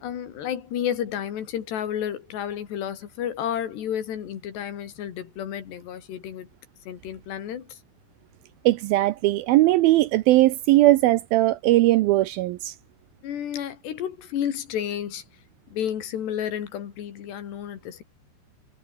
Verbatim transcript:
Um, like me as a dimension traveler, traveling philosopher, or you as an interdimensional diplomat negotiating with sentient planets? Exactly, and maybe they see us as the alien versions. Mm, it would feel strange being similar and completely unknown at the same.